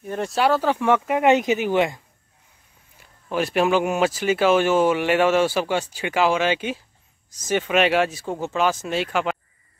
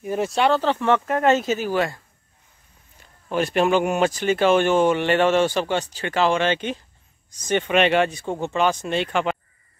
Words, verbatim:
इधर चारों तरफ मक्का का ही खेती हुआ है और इस पे हम लोग मछली का वो जो लेदा उदा सबका छिड़काव हो रहा है कि सेफ रहेगा, जिसको घोपड़ास नहीं खा पाए।